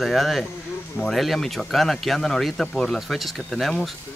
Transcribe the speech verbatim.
allá de Morelia, Michoacán, aquí andan ahorita por las fechas que tenemos.